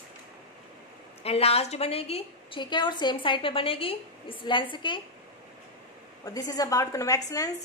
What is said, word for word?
Enlarged बनेगी, ठीक है, और सेम साइड पे बनेगी इस लेंस के। और this is about convex lens.